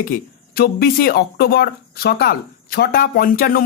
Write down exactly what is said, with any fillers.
থেকে চব্বিশে অক্টোবর সকাল ছটা পঞ্চান্ন